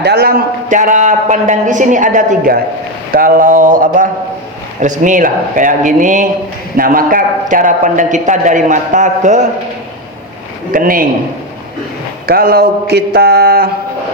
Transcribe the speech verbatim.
Dalam cara pandang di sini ada tiga. Kalau apa resmi lah kayak gini. Nah maka cara pandang kita dari mata ke kening. Kalau kita